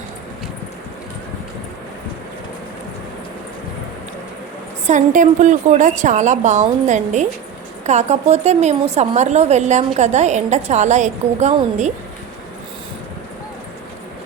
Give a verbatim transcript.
Sun temple కూడా చాలా బాగుందండి. కాకపోతే మేము సమ్మర్లో వెళ్ళాం కదా, ఎండ చాలా ఎక్కువగా ఉంది.